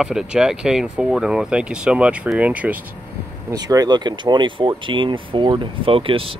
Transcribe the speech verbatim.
At Jack Kane Ford, and I want to thank you so much for your interest in this great looking twenty fourteen Ford Focus